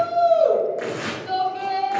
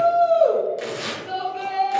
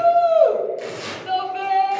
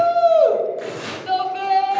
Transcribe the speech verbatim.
Stop it!